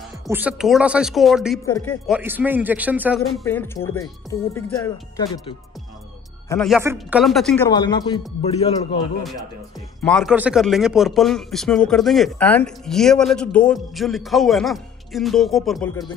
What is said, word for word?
उससे थोड़ा सा इसको और डीप करके और इसमें इंजेक्शन से अगर हम पेंट छोड़ दे तो वो टिक जाएगा, क्या कहते हो? है ना, या फिर कलम टचिंग करवा लेना, कोई बढ़िया लड़का होगा मार्कर से कर लेंगे, पर्पल इसमें वो कर देंगे। एंड ये वाले जो दो जो लिखा हुआ है ना, इन दो को पर्पल कर देंगे।